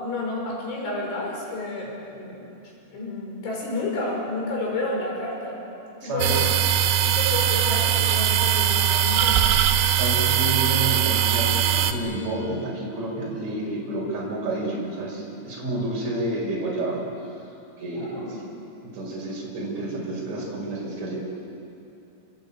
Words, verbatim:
No, no, aquí la verdad es que mm, casi nunca, nunca lo veo en la carta. Tipo, ¿Sabes? ¿qué puedes pensar que pueda ser un ejemplo? ¿Sabes qué es lo que también se hace en el bowl? Aquí en Colombia le colocan bocadillo, o sea, es, es como un dulce de, de guayaba, que sí. Entonces es súper interesante esas combinaciones que hay.